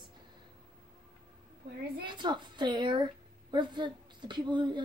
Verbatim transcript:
Where is it? It's not fair. What if the, the people who